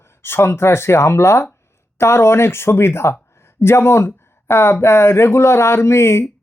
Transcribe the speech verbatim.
সন্ত্রাসী হামলা, তার অনেক সুবিধা, যেমন রেগুলার আর্মি